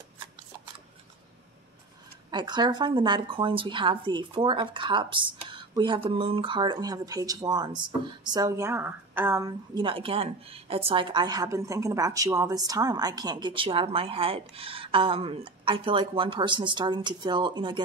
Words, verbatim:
All right, clarifying the Knight of Coins, we have the Four of Cups, we have the Moon card, and we have the Page of Wands. So yeah, um, you know, again, it's like I have been thinking about you all this time. I can't get you out of my head. Um, I feel like one person is starting to feel, you know, again,